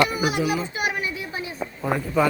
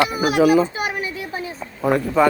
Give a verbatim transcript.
জন্য অনেকে পানি